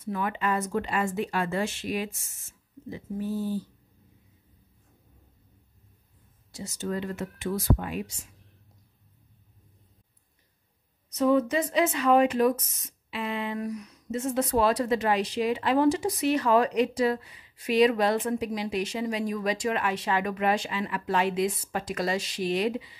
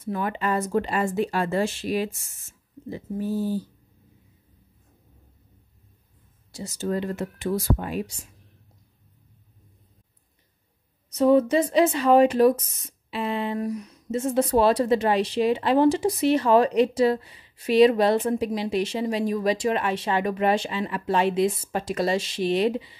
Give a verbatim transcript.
not as good as the other shades. Let me just do it with the two swipes. So this is how it looks, and this is the swatch of the dry shade. I wanted to see how it uh, fare wells on pigmentation when you wet your eyeshadow brush and apply this particular shade.